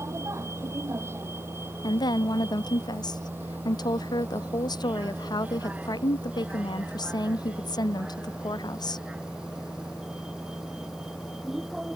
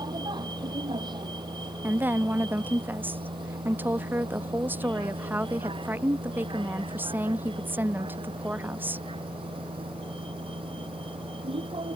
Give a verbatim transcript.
And then one of them confessed and told her the whole story of how they had frightened the baker man for saying he would send them to the poorhouse.